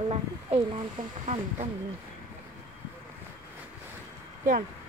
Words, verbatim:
là ấy làm trong khăn trong mình. Chưa?